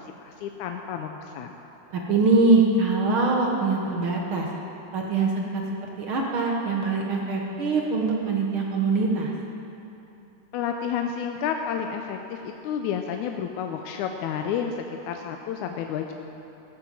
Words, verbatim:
partisipasi tanpa memaksa. Tapi nih, kalau waktunya terbatas, latihan singkat seperti apa yang paling efektif untuk panitia komunitas? Pelatihan singkat paling efektif itu biasanya berupa workshop daring sekitar satu sampai dua jam